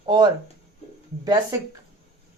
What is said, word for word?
और बेसिक